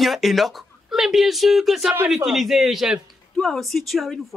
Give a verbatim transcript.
Enoch. Mais bien sûr que ça peut l'utiliser, chef. Toi aussi, tu as une voix.